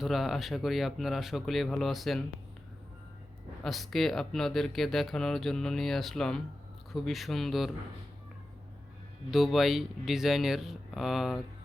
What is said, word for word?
বন্ধুরা, আশা করি আপনারা সকলেই ভালো আছেন। আজকে আপনাদেরকে দেখানোর জন্য নিয়ে আসলাম খুবই সুন্দর দুবাই ডিজাইনের